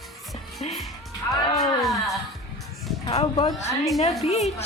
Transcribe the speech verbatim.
Oh, how about Gina Beach?